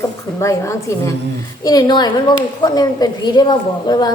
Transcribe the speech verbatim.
ก็ขึ้นใบบางสิเนี่ยอีน้อยมันบ่เป็นคนเนี่ยมันเป็นผีได้มาบอกเลยว่า